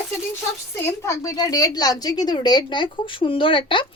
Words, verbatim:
Setting সব same থাকবে। এটা রেড লাগছে কিন্তু রেড নয়, খুব সুন্দর একটা